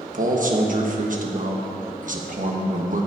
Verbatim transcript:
Fall soldier faced about as a plum and